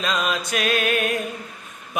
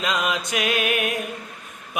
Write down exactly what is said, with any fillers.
নাচে